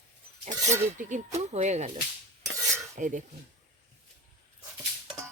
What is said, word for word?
একটা রুটি কিন্তু হয়ে গেল। এই দেখুন